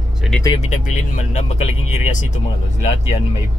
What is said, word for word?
So dito yung pinapili naman na magaling i-rias ito mga lods. Lahat yan may